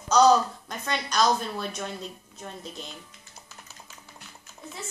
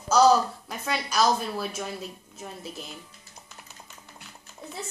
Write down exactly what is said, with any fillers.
Oh, my friend Alvin would join the join the game.